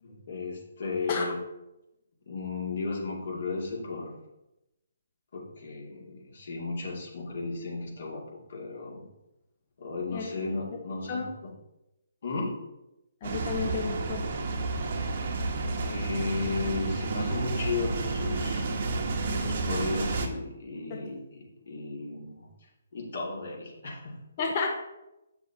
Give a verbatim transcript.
Este, mmm, digo, se me ocurrió ese por, porque sí, muchas mujeres dicen que está guapo, pero hoy no sé, no, no sé. No. ¿Mm? ¿A ti también te gustó? Eh, se me hace muy chido sus, sus y, y, y, y, y todo de él.